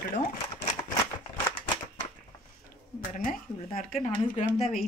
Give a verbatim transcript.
பாருங்க இவ்வளவுதான் இருக்கு. நானூறு கிராம் தான் வெயிட்.